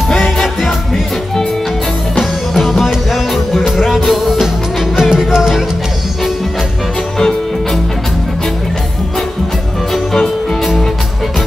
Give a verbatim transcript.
pégate a mí, vamos a bailar un buen rato, baby girl.